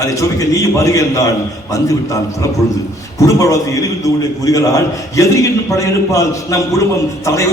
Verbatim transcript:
அதை சொல்லிக்க நீ வருக என்றால் வந்து விட்டால் புறப்பொழுது குடும்ப வளர்ச்சி எரிந்து கொண்டே கூறுகிறாள். எதிரியின் படையெடுப்பால் நம் குடும்பம் தலை